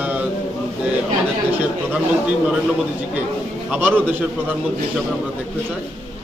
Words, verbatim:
যে আমাদের দেশের প্রধানমন্ত্রী নরেন্দ্র মোদীজিকে আবারও দেশের প্রধানমন্ত্রী হিসাবে আমরা দেখতে চাই।